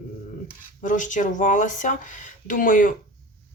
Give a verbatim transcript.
розчарувалася. Думаю,